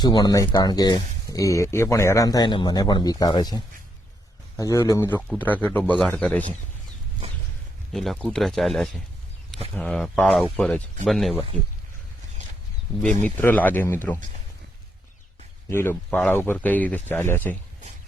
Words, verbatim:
શું પણ નહીં, કારણ કે એ એ પણ હેરાન થાય ને મને પણ બીક આવે છે. જોઈ લો મિત્રો, કૂતરા કેટલો બગાડ કરે છે. એટલે કૂતરા ચાલ્યા છે પાળા ઉપર જ બંને બાજુ. બે મિત્ર લાગે મિત્રો, જોઈ લો પાળા ઉપર કઈ રીતે ચાલ્યા છે.